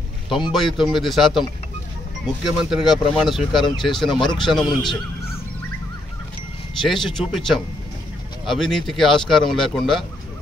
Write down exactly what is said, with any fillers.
తొంభై తొమ్మిది శాతం ముఖ్యమంత్రిగా ప్రమాణ స్వీకారం చేసిన మరుక్షణం నుంచి చేసి చూపించాం. అవినీతికి ఆస్కారం లేకుండా